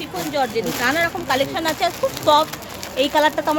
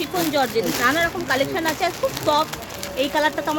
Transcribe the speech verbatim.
Chiffon georgette নানা রকম collection আছে আর খুব সফট। এই কালারটা তো